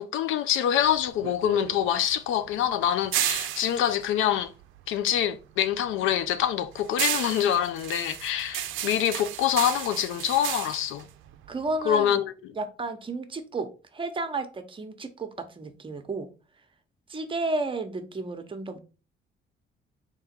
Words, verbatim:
볶음김치로 해가지고 먹으면 더 맛있을 것 같긴 하다. 나는 지금까지 그냥 김치 냉탕물에 이제 딱 넣고 끓이는 건 줄 알았는데 미리 볶고서 하는 거 지금 처음 알았어. 그거는 그러면 약간 김칫국, 해장할 때 김칫국 같은 느낌이고, 찌개 느낌으로 좀 더